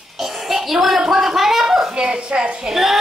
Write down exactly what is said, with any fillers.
You don't want to pluck a pineapple? Here, try it.